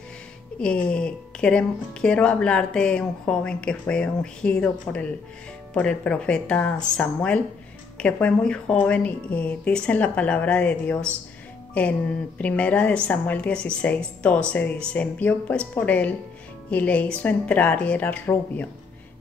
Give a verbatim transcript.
Y quiero, quiero hablar de un joven que fue ungido por el, por el profeta Samuel, que fue muy joven y, y dice en la palabra de Dios, en primera de Samuel dieciséis, doce, dice, envió pues por él y le hizo entrar y era rubio,